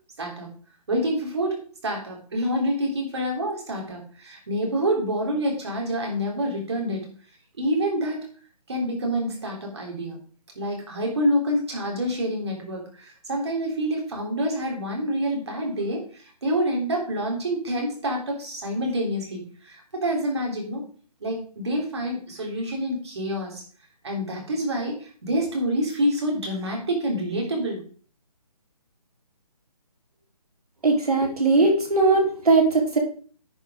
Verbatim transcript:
Startup. Waiting for food? Startup. Laundry taking forever? Startup. Neighborhood borrowed your charger and never returned it. Even that can become a startup idea. Like hyperlocal charger sharing network. Sometimes I feel if founders had one real bad day, they would end up launching ten startups simultaneously. But that's the magic, no? Like they find solution in chaos. And that is why their stories feel so dramatic and relatable. Exactly. It's not that success.